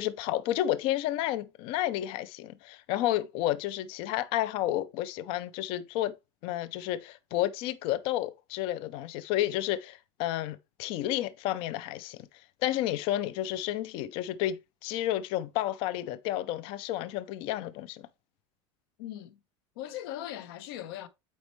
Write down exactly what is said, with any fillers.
是跑步，就我天生耐耐力还行，然后我就是其他爱好，我我喜欢就是做呃就是搏击格斗之类的东西，所以就是嗯体力方面的还行。但是你说你就是身体就是对肌肉这种爆发力的调动，它是完全不一样的东西吗？嗯，搏击格斗也还是有氧，